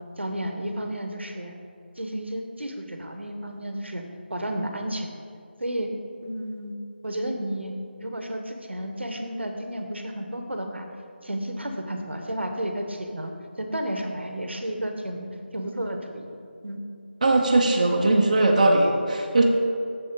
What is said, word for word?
教练，一方面就是进行一些技术指导，另一方面就是保障你的安全。所以，嗯，我觉得你如果说之前健身的经验不是很丰富的话，前期探索探索，先把自己的体能先锻炼上来，也是一个挺挺不错的主意。嗯。嗯，确实，我觉得你说的有道理。就